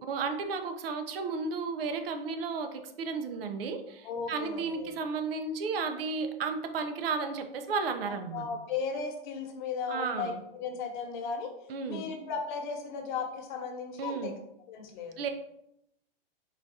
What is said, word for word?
ఓహ్! అంటే నాకొక సంవత్సరం ముందు వేరే కంపెనీలో ఒక ఎక్స్‌పీరియన్స్ ఉందండి. కానీ ఓకే. ఓకే. దీనికి సంబంధించి అది అంత పనికి రాదని చెప్పేసి ఆహా! వాళ్ళన్నారనమాట. వేరే స్కిల్స్ మీద ఉన్న ఆ! ఎక్స్‌పీరియన్స్ అయితే ఉంది గానీ, హ్మ్. మీరిప్పుడు అప్లై చేసిన జాబ్‌కి సంబంధించి అంత హ్మ్. ఎక్స్‌పీరియన్స్ లేదు. లే